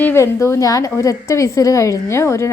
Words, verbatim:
വെന്തു. ഞാൻ ഒരൊറ്റ വിസിൽ കഴിഞ്ഞ് ഒരു